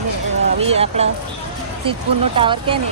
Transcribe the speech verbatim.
આપણા સિદ્ધપુરનો ટાવર કે ને